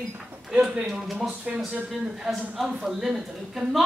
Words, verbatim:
airplane, or the most famous airplane that has an alpha limiter. It cannot